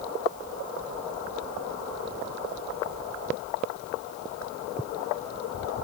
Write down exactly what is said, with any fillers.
(no speech)